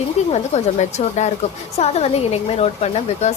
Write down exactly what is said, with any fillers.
Thinking வந்து கொஞ்சம் மெச்சூர்டாக இருக்கும். ஸோ அதை வந்து என்னைக்குமே நோட் பண்ணேன். பிகாஸ்